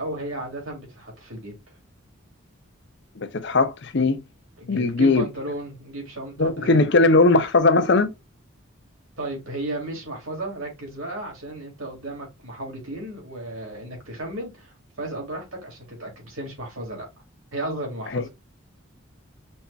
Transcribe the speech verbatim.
أو هي عادة بتتحط في الجيب. بتتحط في جيب جيب الجيب. بنطلون، جيب شنطة. ممكن نتكلم نقول محفظة مثلا. طيب هي مش محفظة، ركز بقى عشان انت قدامك محاولتين وانك تخمن، فاسأل براحتك عشان تتأكد، بس هي مش محفظة، لا هي أصغر من هي محفظة.